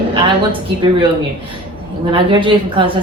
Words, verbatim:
I want to keep it real here. When I graduated from college, I